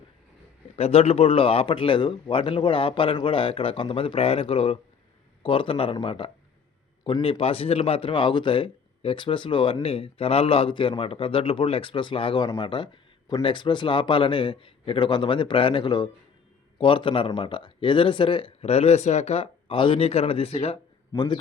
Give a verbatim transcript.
పెద్దొడ్లపూడిలో ఆపట్లేదు, వాటిని కూడా ఆపాలని కూడా ఇక్కడ కొంతమంది ప్రయాణికులు కోరుతున్నారనమాట. కొన్ని ప్యాసింజర్లు మాత్రమే ఆగుతాయి, ఎక్స్ప్రెస్లు అన్నీ తెనాల్లో ఆగుతాయి అనమాట. పెద్దొడ్లపూడిలో ఎక్స్ప్రెస్లు ఆగవన్నమాట. కొన్ని ఎక్స్ప్రెస్లు ఆపాలని ఇక్కడ కొంతమంది ప్రయాణికులు కోరుతున్నారనమాట. ఏదైనా సరే రైల్వే శాఖ ఆధునీకరణ దిశగా ముందుకు